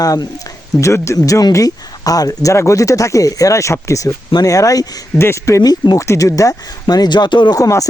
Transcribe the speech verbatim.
জঙ্গি, আর যারা গদিতে থাকে এরাই সব কিছু, মানে এরাই দেশপ্রেমিক মুক্তিযোদ্ধা, মানে যত রকম আছে